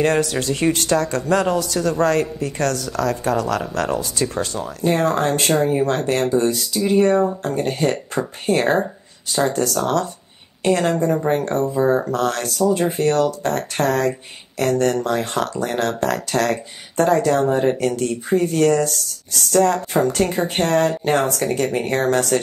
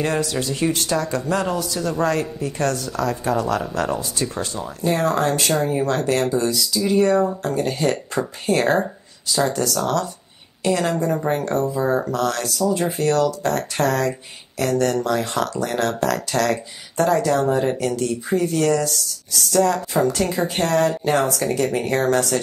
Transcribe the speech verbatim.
Notice there's a huge stack of metals to the right because I've got a lot of metals to personalize. Now I'm showing you my Bambu Studio. I'm going to hit prepare, start this off, and I'm going to bring over my Soldier Field back tag and then my Hotlanta back tag that I downloaded in the previous step from Tinkercad. Now it's going to give me an error message